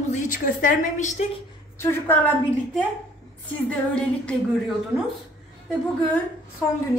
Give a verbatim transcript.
Hiç göstermemiştik. Çocuklarla birlikte siz de öylelikle görüyordunuz. Ve bugün son gün